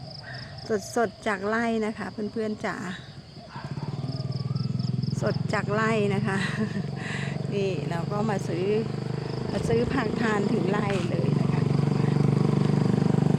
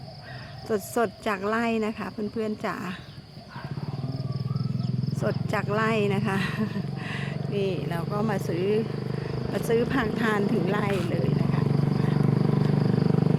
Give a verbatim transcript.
สดๆจากไร่นะคะเพื่อนๆจ๋าสดจากไร่นะคะนี่เราก็มาซื้อมาซื้อผักทานถึงไร่เลยนะคะ